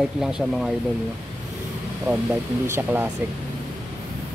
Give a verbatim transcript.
Bike lang siya mga idol, no? Road bike, hindi siya classic.